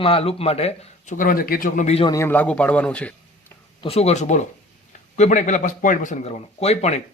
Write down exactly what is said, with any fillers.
આ લૂપ માટે શું કરવાનું છે? કિર્ચોફનો બીજો નિયમ લાગુ પાડવાનો છે. તો શું કરશું બોલો? કોઈ પણ એક પહેલા પોઈન્ટ પસંદ કરવાનો, કોઈ પણ એક